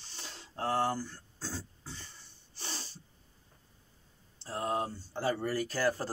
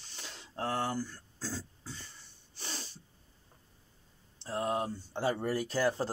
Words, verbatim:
Um, um, I don't really care for the